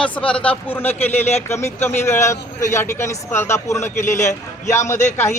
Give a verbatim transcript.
स्पर्धा पूर्ण केलेली आहे, कमीत कमी वेळात या ठिकाणी स्पर्धा पूर्ण केलेली आहे. यामध्ये काही